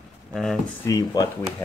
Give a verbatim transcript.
and see what we have.